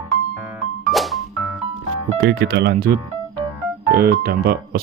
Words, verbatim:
Oke, kita lanjut ke dampak positif.